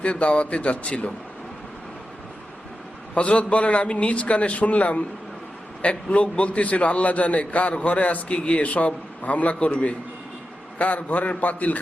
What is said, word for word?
দাওয়াতে যাচ্ছিল। হযরত বলেন, আমি নিজ কানে শুনলাম এক লোক বলতেছিল, আল্লাহ জানে কার ঘরে আজকে গিয়ে সব হামলা করবে, কার ঘরের পাতিল